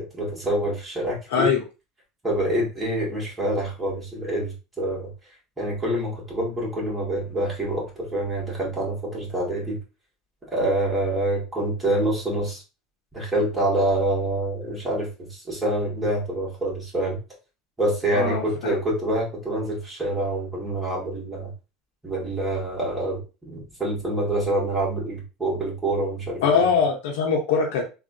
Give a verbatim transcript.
بتصور في الشارع كتير. ايوه. فبقيت ايه مش فالح خالص، بقيت آه، يعني كل ما كنت بكبر كل ما بقيت بخيب اكتر، فاهم؟ يعني دخلت على فترة اعدادي آه كنت نص نص، دخلت على مش عارف السنة ضيعت بقى خالص، فاهم؟ بس يعني اه كنت فاهم. كنت بقى كنت بنزل في الشارع وكنا نلعب بال بال في في المدرسة بنلعب بال- بالكورة ومش عارف ايه. اه انت فاهم، الكوره كانت